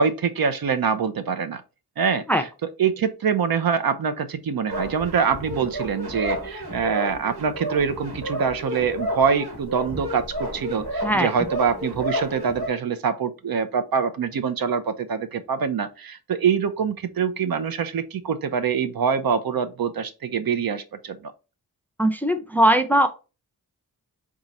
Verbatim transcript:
ভয় থেকে আসলে না বলতে পারে না। হ্যাঁ? হ্যাঁ। তো এক্ষেত্রে মনে হয় আপনার কাছে কি মনে হয়? যেমনটা আপনি বলছিলেন যে অ্যা আপনার ক্ষেত্রেও এরকম কিছুটা আসলে ভয় একটু দ্বন্দ্ব কাজ করছিল যে হ্যাঁ। হয়তোবা আপনি ভবিষ্যতে তাদেরকে আসলে সাপোর্ট অ্যা পা পা আপনার জীবন চলার পথে তাদেরকে পাবেন না। তো এইরকম ক্ষেত্রেও কি মানুষ আসলে কি করতে পারে এই ভয় বা অপরাধ বোধ আস থেকে বেরিয়ে আসবার জন্য? আসলে ভয় বা